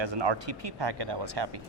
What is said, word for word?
As an R T P packet, I was happy.